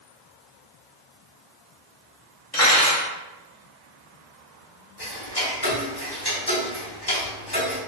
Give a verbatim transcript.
(no speech)